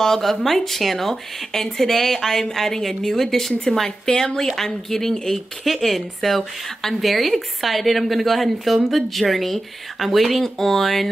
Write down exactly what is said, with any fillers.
vlog of my channel, and today I'm adding a new addition to my family. I'm getting a kitten, so I'm very excited. I'm gonna go ahead and film the journey. I'm waiting on